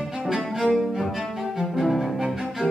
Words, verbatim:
(no speech)